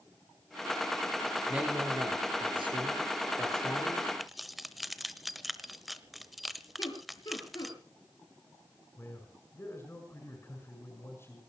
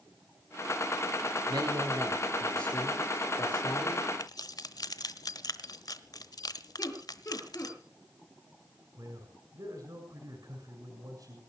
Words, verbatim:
No, no, no. That's right. That's right. Well, there is no prettier country we want you.